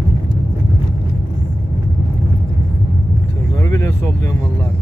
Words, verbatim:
Tırları bile solluyorum vallahi.